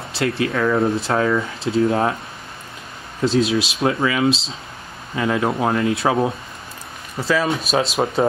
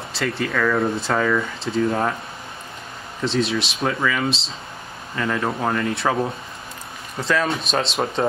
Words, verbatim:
take the air out of the tire to do that, because these are split rims and I don't want any trouble with them. So that's what the